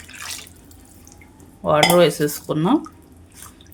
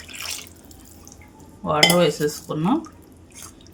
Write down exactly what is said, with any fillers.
Water వేసేసుకున్నాం.